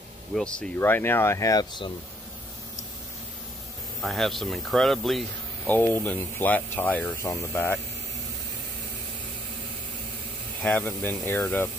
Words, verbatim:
we'll see. Right now I have some I have some incredibly old and flat tires on the back. Haven't been aired up